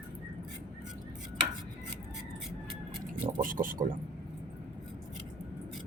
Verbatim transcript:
Kinukuskus ko lang.